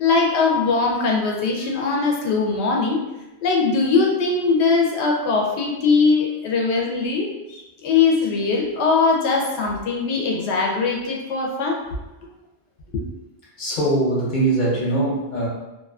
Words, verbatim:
like a warm conversation on a slow morning. Like, do you think this a coffee tea rivalry is real or just something we exaggerated for fun? So the thing is that you know